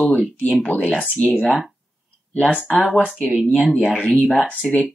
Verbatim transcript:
todo el tiempo de la siega, las aguas que venían de arriba se